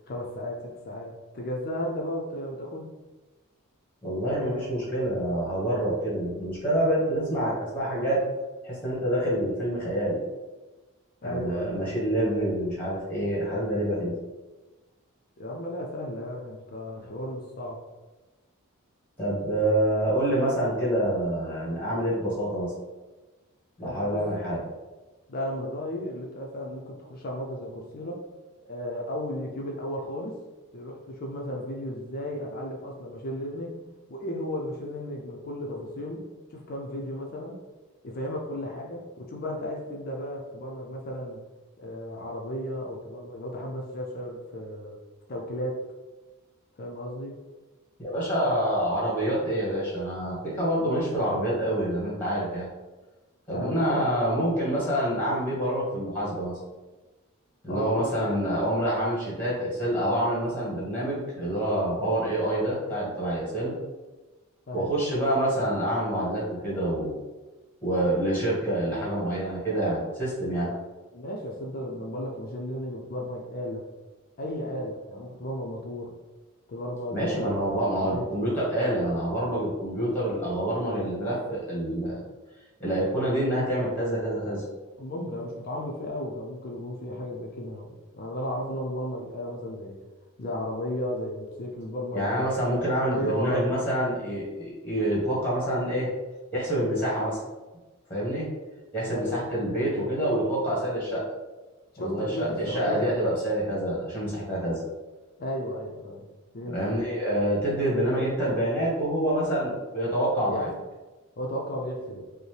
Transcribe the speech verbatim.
خمس ساعات ست ساعات تجزأها انت بقى وت- وتاخدها. والله مفيش مشكلة، هجرب كده. المشكلة بقى إن تسمع تسمع حاجات تحس إن أنت داخل فيلم خيالي، ايوه يعني ايوه. ماشين ليرنينج مش عارف إيه، حاجات غريبة كده. يا عم لا سهل يعني، انت الحوار مش صعب. طب آه، قول لي مثلا كده، يعني أعمل إيه ببساطة مثلا لو يعني حابب أعمل بص، حاجة؟ ده انا من رايي اللي انت مثلا ممكن تخش على موقع زي كورسيرا، آه، او اليوتيوب الاول خالص، تروح تشوف مثلا فيديو ازاي اتعلم اصلا ماشين ليرنينج، وايه هو الماشين ليرنينج من كل تفاصيله. تشوف كام فيديو مثلا يفهمك كل حاجه، وتشوف بقى انت عايز تبدا بقى تبرمج مثلا آه، عربيه، او تبرمج لو انت حابب مثلا تشتغل في في توكيلات. فاهم قصدي؟ يا باشا عربيات إيه يا باشا؟ أنا كيكة برضه ماليش في العربيات قوي زي ما أنت عارف يعني. يا طب عم أنا ممكن مثلا أعمل بيه برامج في المحاسبة مثلا، اللي هو اه مثلا اقوم رايح اعمل شيتات اكسل، او اعمل مثلا برنامج اللي هو باور اي اي ده بتاع تبع الاكسل، ايوه. واخش بقى مثلا اعمل معادلات وكده و... ولشركه لحاجه معينه كده، يعني سيستم يعني. ماشي، بس انت لما بقول لك ماشين ليرنينج بتبرمج آلة، اي آلة يعني، ممكن تبرمج موتور، تبرمج ماشي، ما انا ما آه، بقى ما هو محرك. الكمبيوتر آلة، ما انا هبرمج الكمبيوتر او هبرمج الملف ال... الايقونه دي انها تعمل كذا كذا كذا. ممكن، انا مش متعمق فيه قوي، فممكن يكون في حاجه زي كده. انا اللي انا اعرفه ان هو بيبرمج آلة مثلا زي زي عربيه، زي موتوسيكل، بيبرمج يعني انا مثلا ممكن اعمل برنامج طياره. مثلا ي... ي- يتوقع مثلا ايه، يحسب المساحه مثلا، فاهمني؟ يحسب مساحه ايوه. البيت وكده ويتوقع سعر الشقه. شفت والله الشقه فيديو الشقه دي السواقين؟ هتبقى بسعر كذا عشان مساحتها كذا. ايوه ايوه فاهم. فهمتك. فاهمني؟ آه، تدي البرنامج انت البيانات وهو مثلا بيتوقع ويحسب. براحتك. هو توقع ويحسب.